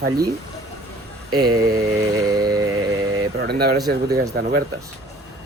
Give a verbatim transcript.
allí, eh, però haurem de veure si les botigues estan obertes.